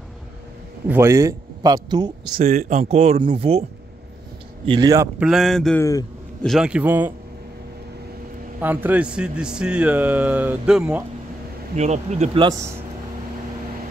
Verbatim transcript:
Vous voyez, partout, c'est encore nouveau. Il y a plein de gens qui vont entrer ici d'ici euh, deux mois. Il n'y aura plus de place.